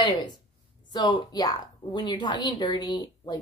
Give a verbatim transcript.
Anyways, so yeah, when you're talking dirty, like,